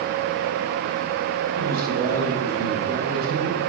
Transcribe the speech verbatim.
Felicidade,